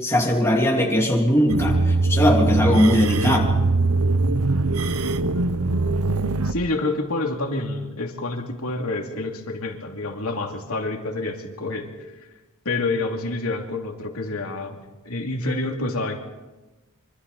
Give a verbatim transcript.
se asegurarían de que eso nunca suceda, porque es algo muy delicado. Sí, yo creo que por eso también es con este tipo de redes que lo experimentan. Digamos, la más estable ahorita sería el cinco G, pero digamos, si lo hicieran con otro que sea eh, inferior, pues saben